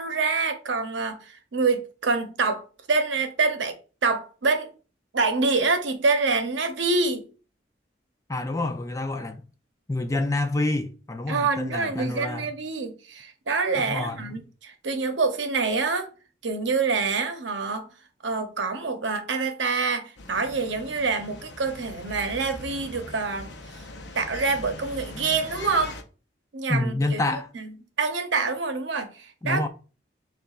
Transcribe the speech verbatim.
ra, còn ờ, người còn tộc tên là tên bạn tộc bên bản địa thì tên là Na'vi. À đúng rồi, người ta gọi là người dân Na'vi, còn đúng rồi Ờ, tên nó là là người dân Pandora. Navy. Đó Đúng là rồi. họ- tôi nhớ bộ phim này á, kiểu như là họ ờ, có một ờ, avatar nói về giống như là một cái cơ thể mà Navy được ờ, tạo ra bởi công nghệ gen đúng không? Ừ, Nhằm nhân kiểu như tạo. là à, nhân tạo đúng rồi đúng rồi. Đúng Đó, rồi.